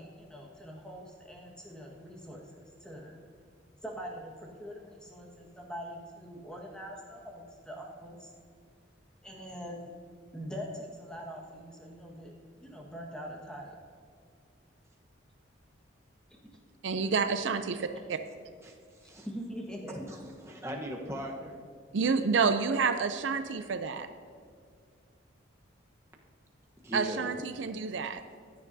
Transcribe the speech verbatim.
you know, to the host and to the resources, to somebody to procure the resources, somebody to organize the host, the uncles, and then that takes a lot off of you so you don't get, you know, burnt out or tired. And you got Ashanti for that. Yeah. I need a partner. You no, you have Ashanti for that. Yeah. Ashanti can do that.